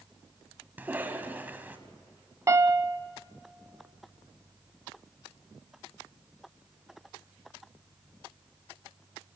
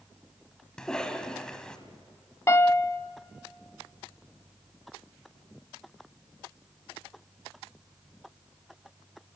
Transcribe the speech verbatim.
(no speech)